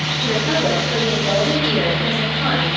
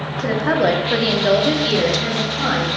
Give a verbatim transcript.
To the public for the indulgent ear it is inclined